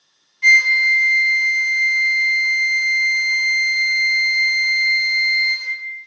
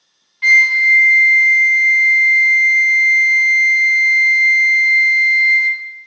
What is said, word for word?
(no speech)